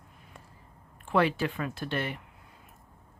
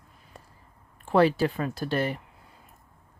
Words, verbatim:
quite different today.